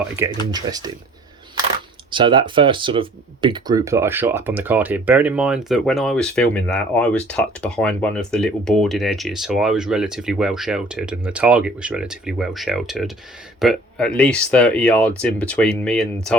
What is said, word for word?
started getting interesting. So that first sort of big group that I shot up on the card here, bearing in mind that when I was filming that, I was tucked behind one of the little boarding edges, so I was relatively well sheltered and the target was relatively well sheltered, but at least thirty yards in between me and the